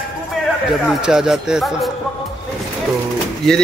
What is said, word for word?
जब नीचे आ जाते हैं सब तो ये